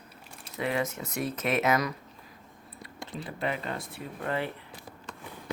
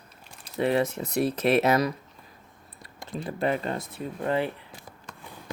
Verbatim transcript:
So you guys can see K M. I think the background's too bright.